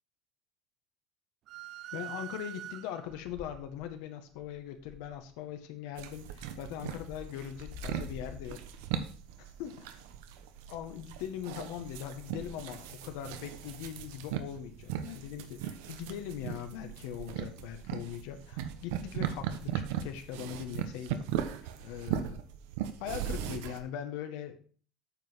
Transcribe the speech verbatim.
Ben Ankara'ya gittiğimde arkadaşımı da ağırladım. Hadi beni Aspava'ya götür. Ben Aspava için geldim. Zaten Ankara'da görülecek başka bir yer de yok. Al gidelim mi, tamam dedi. Hadi gidelim ama o kadar beklediğimiz gibi olmayacak. Yani dedim ki gidelim ya, belki olacak belki olmayacak. Gittik ve kalktık. Keşke adamı dinleseydim. Ee, hayal kırıklığıydı yani, ben böyle